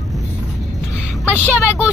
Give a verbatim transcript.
Mas chega